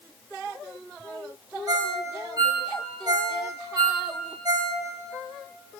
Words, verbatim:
(no speech)